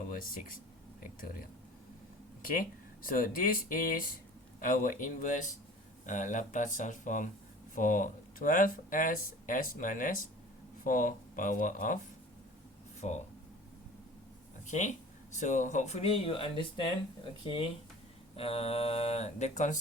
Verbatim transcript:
over six factorial. Okay, so this is our inverse uh, Laplace transform for twelve s s minus four power of four. Okay, so hopefully you understand, okay, uh, the concept